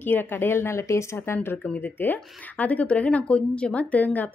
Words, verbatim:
கீரை கடையல் நல்ல டேஸ்ட்டாக தான் இருக்கும் இதுக்கு. அதுக்கு பிறகு நான் கொஞ்சமாக தேங்காய்